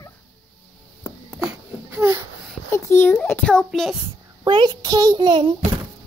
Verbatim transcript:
It's you. It's hopeless. Where's Caitlin?